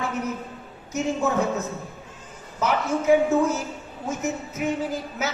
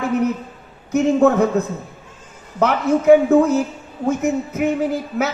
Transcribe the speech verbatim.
Minute killing করে ফেলতেছে, but you can do it within three minute max.